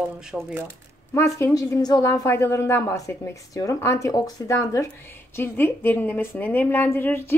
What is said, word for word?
olmuş oluyor. Maskenin cildimize olan faydalarından bahsetmek istiyorum. Antioksidandır. Cildi derinlemesine nemlendirir.